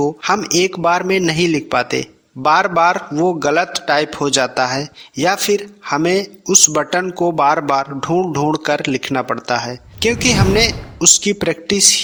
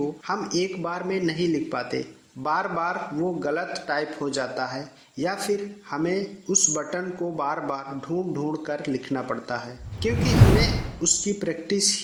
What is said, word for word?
हम एक बार में नहीं लिख पाते, बार बार वो गलत टाइप हो जाता है या फिर हमें उस बटन को बार बार ढूंढ ढूंढ कर लिखना पड़ता है, क्योंकि हमने उसकी प्रैक्टिस